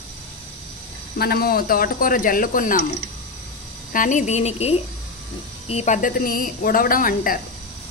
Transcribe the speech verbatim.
మనము తోటకూర జల్లుకున్నాము, కానీ దీనికి ఈ పద్ధతిని ఉడవడం అంటారు.